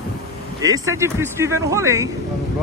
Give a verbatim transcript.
Esse é difícil de ver no rolê, hein?